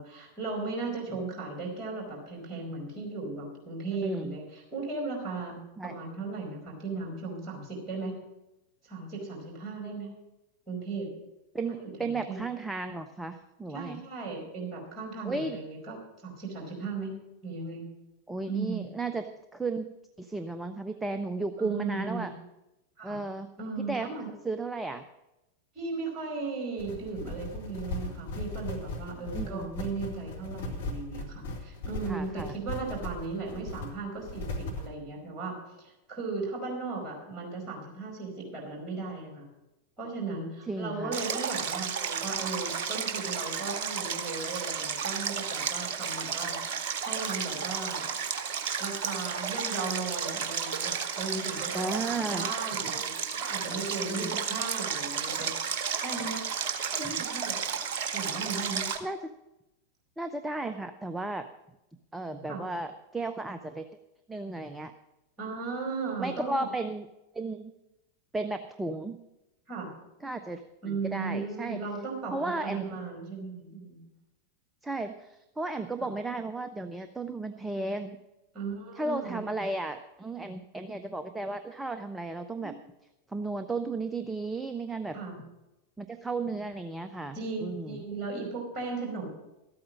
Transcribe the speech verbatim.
เราไม่น่าจะชงขายได้แก้วละแบบแพงๆเหมือนที่อยู่แบบกรุงเทอืพอย่างเงี้ยมกรุงเทพราคาประมาณใช่เท่าไหร่นะคะที่น้ำชงสามสิบได้ไหมสามสิบสามสิบห้าได้ไหมกรุงเทพเป็นถ้าอยู่แถเป็นแบบวกรุงเทพข้างทางเหรอคะหรือใช่ว่าไงใช่เป็นแบบข้างทางหอุ้ยรืออะไรเงี้ยก็สามสิบสามสิบห้าไหมหรือยังไงอุ้ยนี่อืมน่าจะขึ้นสี่สิบแล้วมั้งคะพี่แต่หนูอยู่กรุงมานานแล้วอ่ะออเออค่ะเออพี่แต่ถ้า ซื้อเท่าไหร่อ่ะพี่ไม่ค่อยดื่มอะไรพวกนี้นะคะพี่ก็เลยแบบว่าเอออืก็ไม่มแน่ใจเท่าไหร่อะไรอย่างเงี้ยค่ะอืมค่ะแต่คิดค่ะว่าน่าจะประมาณนี้แหละไม่สามห้าก็สี่สิบอะไรอย่างเงี้ยแต่ว่าคือถ้าบ้านนอกอ่ะมันจะสามสิบห้าสี่สิบแบบนั้นไม่ได้นะคะเพราะฉะนั้นจริงค่ะเราก็เลยต้องแบบว่าว่าเออต้นทุนเราก็ต้องเยอะอะไรอย่างเงี้ยก็น่าจะแบบว่าทำแบบว่าให้มันแบบว่าราคาย่อมเยาหน่อยอะไรอย่างเงี้ยเออถึงจะพอ่อขายได้าหรืออาจจะไม่เกินยี่สิบห้าอะไรอย่างเงี้ย ได้ไหมยี่สิบห้าอย่างนั้นได้ไหมน่าจะน่าจะได้ค่ะแต่ว่าเออแบบว่าค่ะแก้วก็อาจจะเล็กนิดนึงอะไรเงี้ยอ่าไม่ก็ต้องเป็นเป็นเป็นแบบถุงค่ะก็อาจจะอืนั้นก็ได้ใช่มเราต้องปเพรับราราะว่าแอม คาประมาณใช่ไหมอืมใช่เพราะว่าแอมก็บอกไม่ได้ค่ะเพราะว่าเดี๋ยวนี้ต้นทุนมันแพงอ่ถ้าเราาทำอะไรอ่ะอืมแอมแอมอยากจะบอกพี่แต่ว่าถ้าเราทำอะไรเราต้องแบบคำนวณต้นทุนนี้ดีๆไม่งั้นแบบค่ะมันจะเข้าเนื้ออะไรเงี้ยค่ะจริงอืมจริงแล้วอีกพวกแป้งขนม